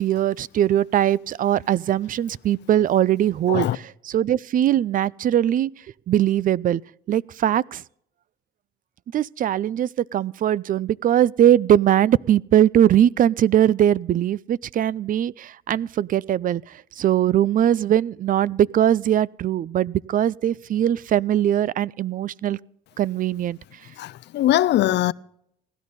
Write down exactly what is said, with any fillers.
fears, stereotypes, or assumptions people already hold. So they feel naturally believable. Like facts, this challenges the comfort zone because they demand people to reconsider their belief, which can be unforgettable. So, rumors win not because they are true, but because they feel familiar and emotional convenient. Well, uh,